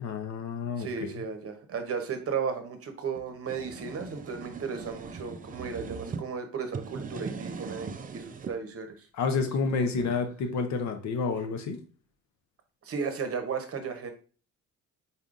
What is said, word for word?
Ah, ok. Sí, sí, allá. Allá se trabaja mucho con medicinas, entonces me interesa mucho cómo ir allá, más como de por esa cultura indígena y, y sus tradiciones. Ah, o sea, es como medicina tipo alternativa o algo así. Sí, hacia ayahuasca, yagé.